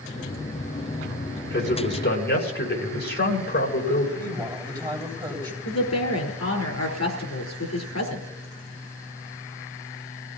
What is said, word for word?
As it was done yesterday, the strong probability. Meanwhile, the time approached. Will the Baron honor our festivals with his presence?